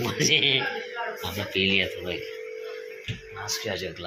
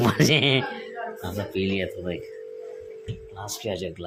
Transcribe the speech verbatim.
આપણે પી લઈએ તો ભાઈ નાશ ક્યાં છે.